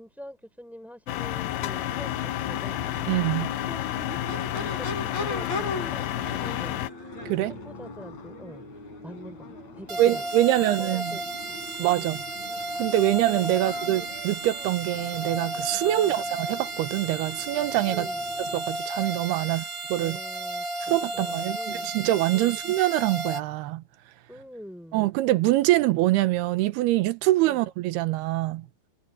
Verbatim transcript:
김주환 교수님 하시는 음. 그래? 초보자들한테 어, 맞는 거. 왜, 왜냐면은 맞아. 근데 왜냐면 내가 그걸 느꼈던 게 내가 그 수면 명상을 해봤거든. 내가 수면 장애가 좀 있었어가지고 잠이 너무 안 와서 그거를 풀어봤단 말이야. 근데 진짜 완전 숙면을 한 거야. 어, 음. 근데 문제는 뭐냐면 이분이 유튜브에만 올리잖아.